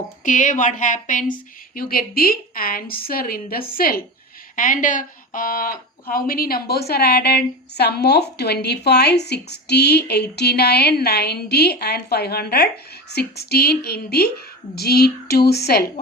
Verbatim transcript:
Okay, what happens? You get the answer in the cell. And uh, uh, how many numbers are added? Sum of twenty-five, sixty, eighty-nine, ninety and five hundred sixteen in the G two cell.